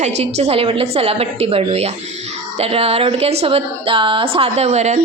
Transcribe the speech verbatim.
खायची इच्छा झाली, म्हटलं चला बट्टी बनवूया. तर रोडग्यांसोबत साधं वरण